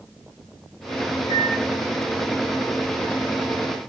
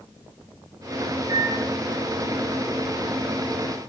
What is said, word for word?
(no speech)